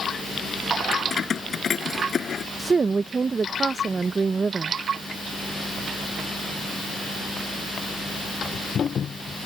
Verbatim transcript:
Soon we came to the crossing on Green River.